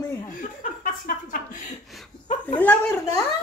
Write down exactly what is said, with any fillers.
Es la verdad.